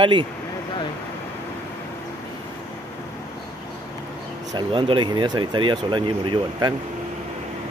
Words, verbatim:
Ali. Saludando a la ingeniera sanitaria Solange Murillo Baltán.